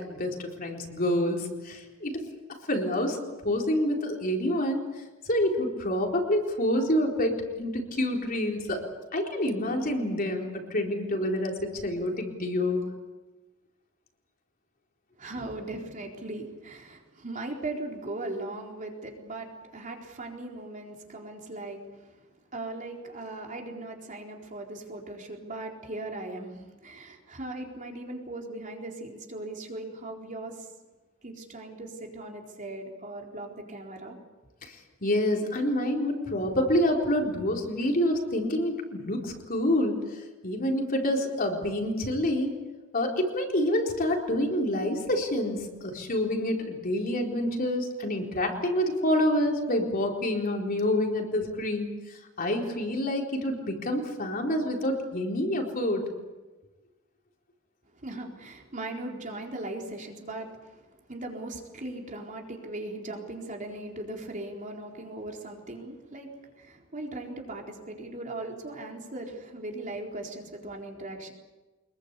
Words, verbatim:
best friends, goals. It f- allows posing with anyone, so it would probably force your pet into cute reels. I can imagine them uh, trending together as a chaotic duo. Oh, definitely. My pet would go along with it, but had funny moments, comments like, uh, like uh, I did not sign up for this photo shoot, but here I am. Uh, it might even post behind the scenes stories showing how yours keeps trying to sit on its head or block the camera. Yes, and mine would probably upload those videos thinking it looks cool, even if it is uh, being chilly. Uh, it might even start doing live sessions, uh, showing it daily adventures and interacting with followers by barking or meowing at the screen. I feel like it would become famous without any effort. Mine would join the live sessions, but in the mostly dramatic way, jumping suddenly into the frame or knocking over something. Like while trying to participate, it would also answer very live questions with one interaction.